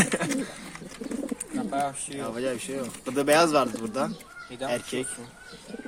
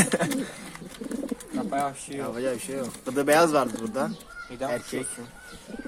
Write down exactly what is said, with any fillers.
Bayağı bir şey yok. Bayağı bir şey yok. Burada beyaz vardı burada. Midem erkek. Olsun.